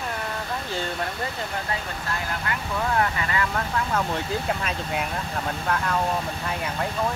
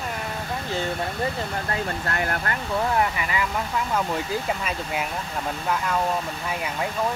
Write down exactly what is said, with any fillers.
Phán gì mình không biết, nhưng mà đây mình xài là phán của Hà Nam á, phán bao mười ký một trăm hai mươi ngàn đó, là mình ba ao mình hai ngàn mấy khối.